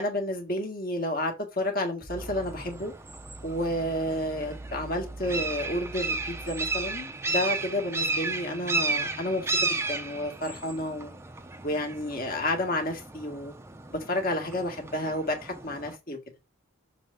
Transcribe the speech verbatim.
أنا بالنسبة لي لو قعدت أتفرّج على مسلسل أنا باحبه، وعملت order بيتزا مثلًا، ده كده بالنسبة لي أنا أنا مبسوطة جدًا وفرحانة و ويعني قاعدة مع نفسي وباتفرّج على حاجة باحبها وباضحك مع نفسي وكده.